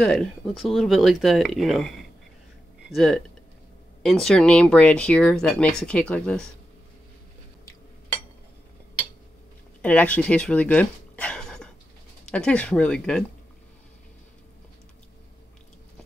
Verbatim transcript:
Good. Looks a little bit like the, you know, the insert name brand here that makes a cake like this. And it actually tastes really good. That tastes really good.